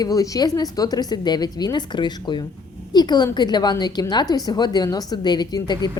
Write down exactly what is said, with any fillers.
величезний сто тридцять дев'ять, він із кришкою. І килимки для ванної кімнати усього дев'яносто дев'ять, він такий